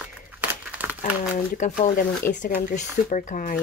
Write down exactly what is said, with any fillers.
and you can follow them on Instagram. They're super kind.